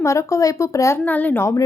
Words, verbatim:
మరొక వైపు ప్రేరణల్ని నామినేట్